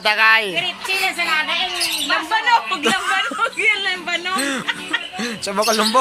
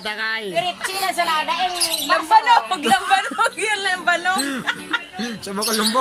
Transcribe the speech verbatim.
Tagay. Diretsi na sa nada. Yung bano. Paglamban. Huwag yan lang bano. Sa Makalumbo.